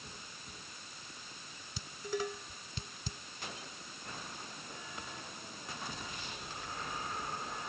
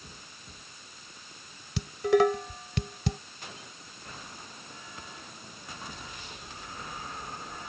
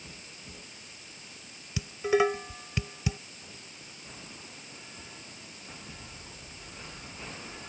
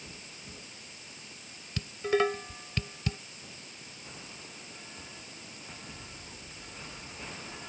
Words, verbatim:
(no speech)